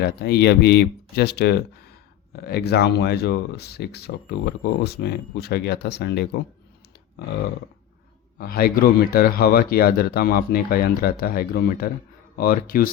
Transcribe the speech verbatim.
रहते हैं। ये अभी जस्ट एग्ज़ाम हुआ है जो सिक्स अक्टूबर को, उसमें पूछा गया था संडे को। हाइग्रोमीटर, हवा की आर्द्रता मापने का यंत्र रहता है हाइग्रोमीटर। और क्यू